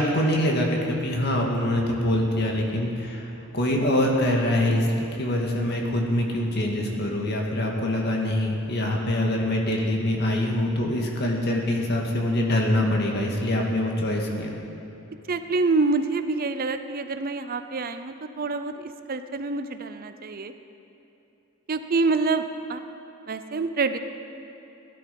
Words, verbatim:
आपको नहीं लगा कि कभी हाँ, उन्होंने तो बोल दिया लेकिन कोई और कर रहा है इसकी वजह से मैं खुद में क्यों चेंजेस करूँ? या फिर आपको लगा नहीं, यहाँ पे अगर मैं दिल्ली में आई हूँ तो इस कल्चर के हिसाब से मुझे ढलना पड़ेगा, इसलिए आपने वो चॉइस किया? एग्ज़ैक्टली मुझे भी यही लगा कि अगर मैं यहाँ पे आई हूँ, तो थोड़ा बहुत इस कल्चर में मुझे ढलना चाहिए। क्योंकि मतलब आप वैसे हम ट्रेडि